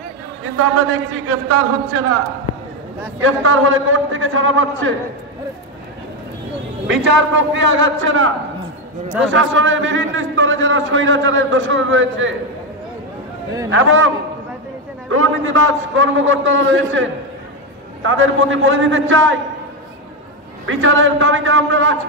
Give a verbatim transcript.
কিন্তু আমরা দেখছি গ্রেফতার হচ্ছে না, গ্রেফতার হলে কোর্ট থেকে ছাড়া পাচ্ছে, বিচার প্রক্রিয়া আগাচ্ছে না। প্রশাসনের বিভিন্ন স্তরে যারা স্বৈরাচারের দোষর রয়েছে এবং দুর্নীতিবাজ কর্মকর্তারা রয়েছে তাদের প্রতি বলে দিতে চাই, বিচারের দাবিতে আমরা